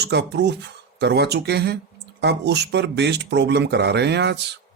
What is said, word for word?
उसका प्रूफ करवा चुके हैं। अब उस पर बेस्ड प्रॉब्लम करा रहे हैं आज।